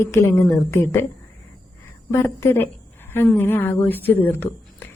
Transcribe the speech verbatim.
ബൈക്കിലങ്ങ് നിർത്തിയിട്ട് ബർത്ത്ഡേ അങ്ങനെ ആഘോഷിച്ച് തീർത്തു.